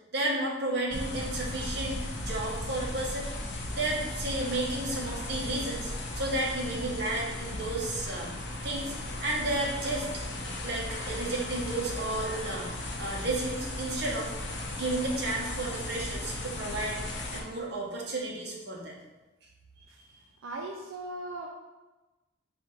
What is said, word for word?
They are not providing insufficient job for a person. They are say making some of the reasons so that he may land in those uh, things, and they are just like rejecting those all uh, uh, reasons instead of giving a chance for the freshers to provide more opportunities for them. I saw